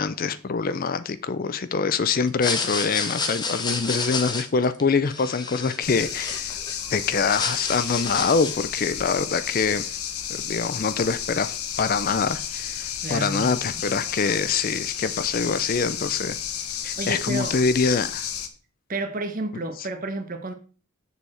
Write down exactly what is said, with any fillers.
antes problemáticos y todo eso. Siempre hay problemas. Hay, algunas veces en las escuelas públicas pasan cosas que te quedas anonadado porque la verdad que, digamos, no te lo esperas para nada. Para Claro. nada te esperas que sí, que pase algo así. Entonces, es Oye, como te pero, diría. pero por ejemplo, pero por ejemplo, con